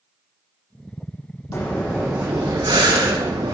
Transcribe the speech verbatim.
(no speech)